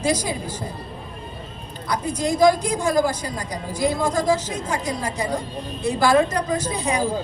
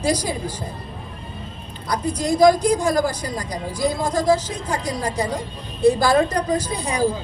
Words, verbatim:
দেশের বিষয়। আপনি যেই দলকেই ভালোবাসেন না কেন, যেই মতাদর্শেই থাকেন না কেন, এই বারোটা প্রশ্নে হ্যাঁ